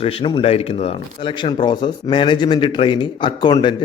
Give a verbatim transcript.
രജിസ്ട്രേഷനും ഉണ്ടായിരിക്കുന്നതാണ്. Selection process, management trainee, accountant,